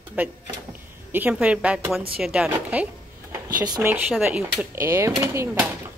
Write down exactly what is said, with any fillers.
but you can put it back once you're done, okay? Just make sure that you put everything back.